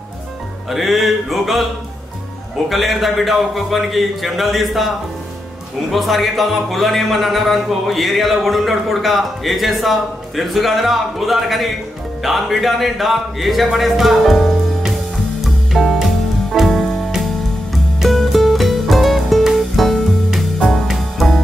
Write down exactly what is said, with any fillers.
అరే లోకల్ బొక్కలేరుతా బిడ్డ ఒక్కొక్కరికి చెమటలు తీస్తా. ఇంకోసారి ఇట్లా మా పుల్లని ఏమని అన్నారు అనుకో, ఏరియాలో కూడా ఉంటాడు కొడుక, ఏ చేస్తా తెలుసు కదరా గోదావరి కని. డాన్ బిడ్డ నేను డాన్ వేసే పడేస్తా.